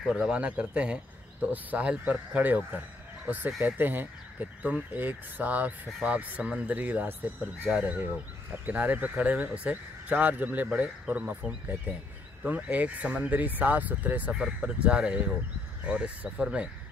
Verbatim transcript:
को रवाना करते हैं तो उस साहिल पर खड़े होकर उससे कहते हैं कि तुम एक साफ शफाफ समंदरी रास्ते पर जा रहे हो। अब किनारे पर खड़े हुए उसे चार जुमले बड़े पुरमफ़हूम कहते हैं। तुम एक समंदरी साफ़ सुथरे सफ़र पर जा रहे हो और इस सफ़र में